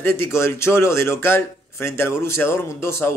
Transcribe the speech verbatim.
Atlético del Cholo de local frente al Borussia Dortmund dos a uno.